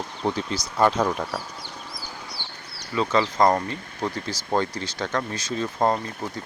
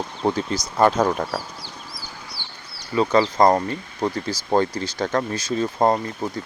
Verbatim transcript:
প্রতি পিস আঠারো টাকা। লোকাল ফাওমি প্রতি পিস পঁয়ত্রিশ টাকা। মিশরীয় ফাওমি প্রতি